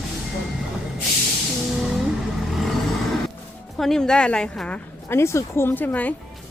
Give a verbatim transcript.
พ่อนิ่มได้อะไรคะอันนี้สุดคุ้มใช่ไหม